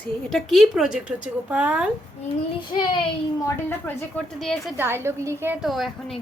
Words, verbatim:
এটা কি প্রজেক্ট হচ্ছে গোপাল? ইংলিশে এই মডেলটা প্রজেক্ট করতে দিয়েছে, ডায়লগ লিখে, তো এখন